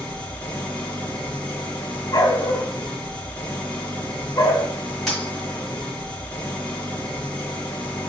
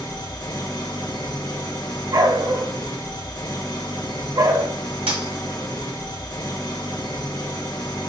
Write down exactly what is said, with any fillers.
(no speech)